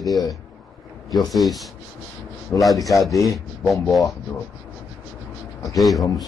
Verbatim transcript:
que eu fiz no lado de cá de Bombordo. Ok? Vamos